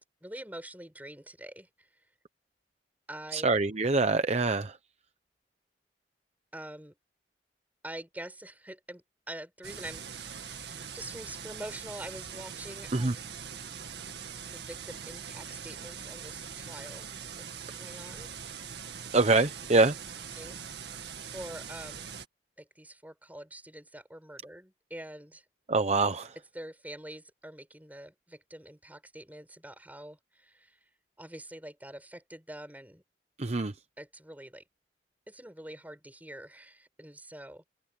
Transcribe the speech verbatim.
really emotionally drained today. I Sorry to hear that, yeah. um I guess I'm uh, the reason I'm just feeling super emotional. I was watching um Mhm. the victim impact statements on this trial that's going on Okay, yeah. thing for um like these four college students that were murdered, and Oh, wow. it's their families are making the victim impact statements about how obviously like that affected them, and Mhm. it's really like it's been really hard to hear. And so